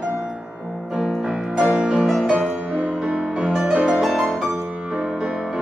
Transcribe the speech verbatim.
(no speech)